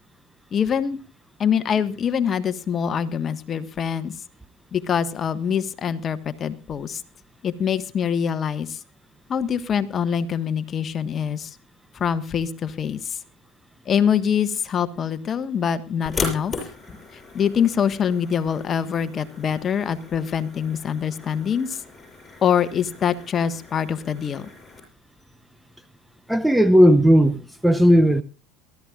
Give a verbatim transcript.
Even, I mean, I've even had the small arguments with friends because of misinterpreted posts. It makes me realize how different online communication is from face to face. Emojis help a little, but not enough. Do you think social media will ever get better at preventing misunderstandings? Or is that just part of the deal? I think it will improve, especially with